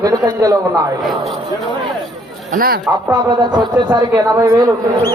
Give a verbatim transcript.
వెనుకంజలో ఉన్నాయి. అప్పా బ్రదర్స్ వచ్చేసరికి ఎనభై వేలు